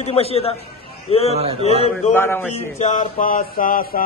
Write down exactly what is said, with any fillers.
किती म्हशी येतात? एक एक दोन तीन चार पाच सहा सात